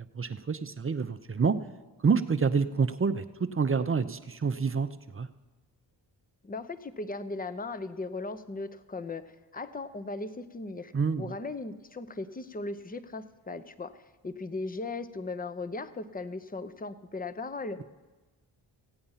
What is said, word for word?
La prochaine fois, si ça arrive éventuellement, comment je peux garder le contrôle, bah, tout en gardant la discussion vivante, tu vois? Mais en fait, tu peux garder la main avec des relances neutres comme euh, attends, on va laisser finir ou Mmh. ramène une question précise sur le sujet principal, tu vois. Et puis des gestes ou même un regard peuvent calmer sans, sans couper la parole.